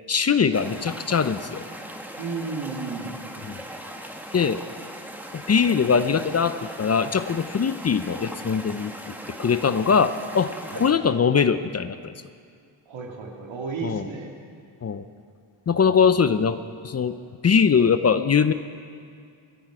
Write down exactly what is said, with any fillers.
種類がめちゃくちゃあるんですよ。うん。で、ビールが苦手だって言ったら、じゃあこのフルーティーのやつ飲んでみって言ってくれたのが、あ、これだったら飲めるみたいになったんですよ。はいはいはい。あ、いいですね。うん。なかなかそうですよね。なんかそのビール、やっぱ有名